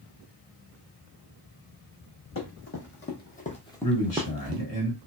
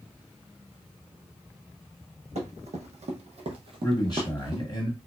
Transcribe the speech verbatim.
Rubensnijden en